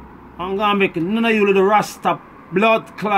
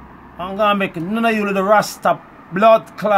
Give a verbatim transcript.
I'm gonna make none of you with the Rasta blood clot.